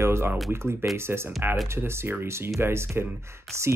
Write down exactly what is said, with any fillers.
on a weekly basis and add it to the series so you guys can see